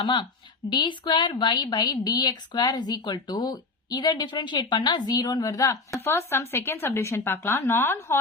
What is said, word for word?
D square y by dx square is equal to இதை differentiate பண்ணா ஜீரோன்னு வருதா. ஃபர்ஸ்ட் சம் செகண்ட் சப்டிவிஷன் பார்க்கலாம். நான்